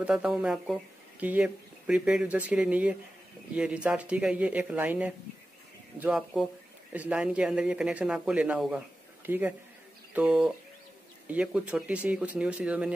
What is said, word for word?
बताता हूँ मैं आपको कि ये प्रीपेड यूजर्स के लिए नहीं है ये रिचार्ज, ठीक है। ये एक लाइन है जो आपको इस लाइन के अंदर ये कनेक्शन आपको लेना होगा, ठीक है। तो ये कुछ छोटी सी कुछ न्यूज़ थी जो मैंने